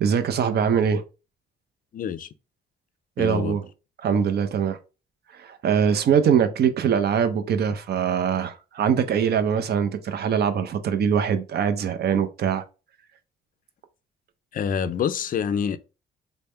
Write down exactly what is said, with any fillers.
ازيك يا صاحبي عامل ايه؟ يا باشا، ايه ايه الاخبار؟ الاخبار؟ الحمد لله تمام. آه سمعت انك ليك في الالعاب وكده، فعندك اي لعبة مثلا تقترحها لي العبها الفترة دي؟ الواحد قاعد زهقان وبتاع. آه بص يعني